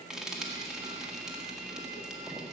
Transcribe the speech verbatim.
(no speech)